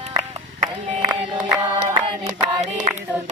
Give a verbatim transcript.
హల్లెలూయా అని పాడి